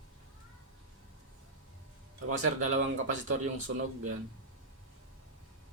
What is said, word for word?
So sir, dalawang kapasitor yung sunog yan.